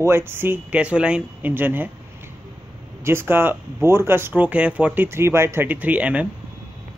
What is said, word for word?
O H C gasoline engine है जिसका bore का स्ट्रोक है forty three by thirty three M M